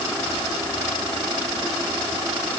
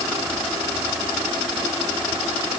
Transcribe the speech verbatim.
(no speech)